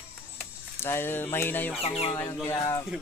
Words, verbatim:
Dahil mahina yung panguha ngayon kaya